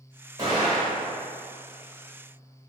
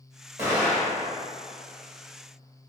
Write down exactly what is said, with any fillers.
(no speech)